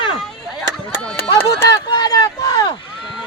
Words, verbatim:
Pabuta ko, anak ko!